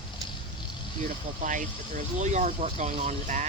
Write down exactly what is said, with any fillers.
Beautiful place, but there's a little yard work going on in the back.